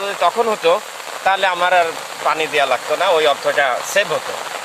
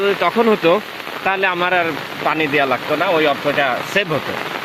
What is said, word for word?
তখন হতো তাহলে আমার আর পানি দেওয়া লাগতো না, ওই অর্থটা সেভ হতো।